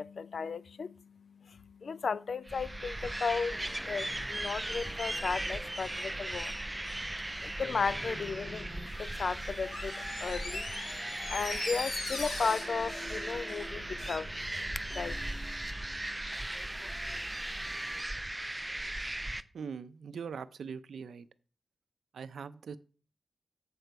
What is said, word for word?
different directions. You know, sometimes I think about it not with a sadness but with a warmth. Like they mattered even if it's hard to admit early, and they are still a part of you know who we become. Right. Hmm, you're absolutely right. I have the